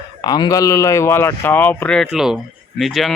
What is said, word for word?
అంగళ్ళలో ఇవాళ టాప్ రేట్లు నిజంగా